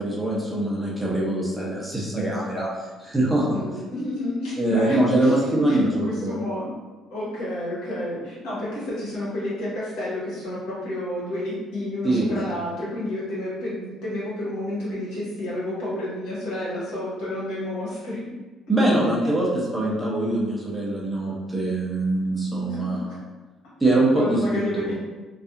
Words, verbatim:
preso insomma non è che avevo sta la stessa camera, no. Ehm, no, c'era la scrivania In sotto. questo modo. Okay, okay. No, perché sai ci sono quei letti a castello che sono proprio due lettini uno Sì, sopra sì. l'altro, e quindi io teme pe temevo per un momento che dicessi: "Avevo paura di mia sorella sotto e non dei mostri." Beh no, tante volte spaventavo io e mia sorella di notte, insomma. Sì, era un po' Quando magari avevi discreto.